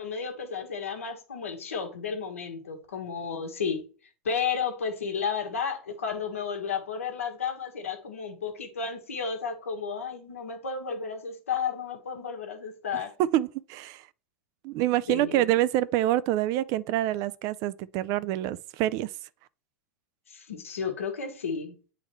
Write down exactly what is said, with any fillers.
no me dio pesar, sería más como el shock del momento, como sí. Pero pues sí, la verdad, cuando me volví a poner las gafas era como un poquito ansiosa, como, ay, no me pueden volver a asustar, no me pueden volver a asustar. Me imagino que Sí, debe ser peor todavía que entrar a las casas de terror de las ferias. yo creo que sí.